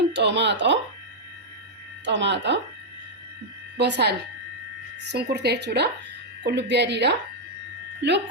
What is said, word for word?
Tomato tomato basal sunkurta jechuudha qullubbii adiidha. Look